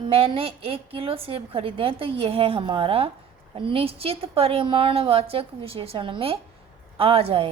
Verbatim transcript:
मैंने एक किलो सेब खरीदे हैं, तो यह हमारा निश्चित परिमाणवाचक विशेषण में आ जाएगा।